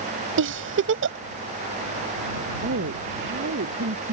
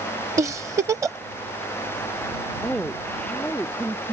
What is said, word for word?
Oh, oh,